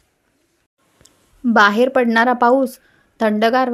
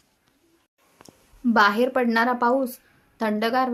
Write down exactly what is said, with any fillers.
बाहेर पडणारा पाऊस, थंडगार